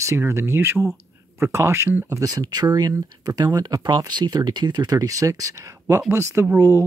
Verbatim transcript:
sooner than usual. Precaution of the centurion, fulfillment of prophecy thirty-two through thirty-six. What was the rule